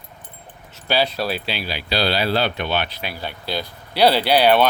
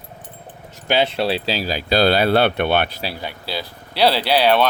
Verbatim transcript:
Especially things like those. I love to watch things like this. The other day I watched